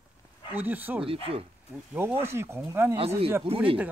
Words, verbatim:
우딥술. 우딥술. 요것이 공간이 있으셔야 불이 들어가.